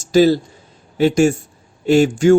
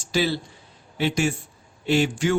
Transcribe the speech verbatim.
Still, it is a view